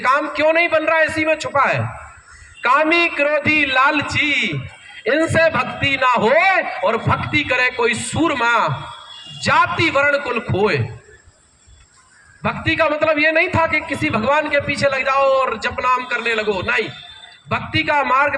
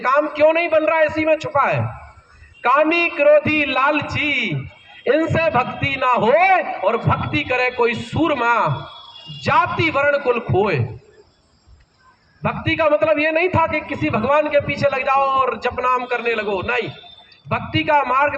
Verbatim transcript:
काम क्यों नहीं बन रहा है, इसी में छुपा है। कामी क्रोधी लालची इनसे भक्ति ना होए, और भक्ति करे कोई सूरमा जाति वर्ण कुल खोए। भक्ति का मतलब ये नहीं था कि किसी भगवान के पीछे लग जाओ और जप नाम करने लगो, नहीं। भक्ति का मार्ग